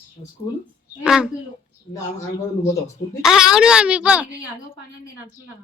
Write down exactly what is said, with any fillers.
school అవును mummy పో